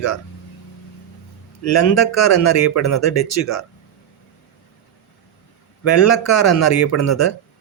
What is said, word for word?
ലന്തക്കാർ എന്നറിയപ്പെടുന്നത് ഡച്ചുകാർ. വെള്ളക്കാർ എന്നറിയപ്പെടുന്നത്